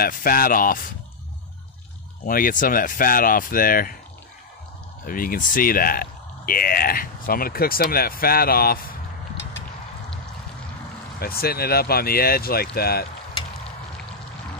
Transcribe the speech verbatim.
that fat off. I want to get some of that fat off there. If you can see that. Yeah. So I'm going to cook some of that fat off by sitting it up on the edge like that.